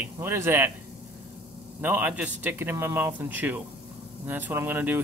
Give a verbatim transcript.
What is that? No, I just stick it in my mouth and chew. And that's what I'm going to do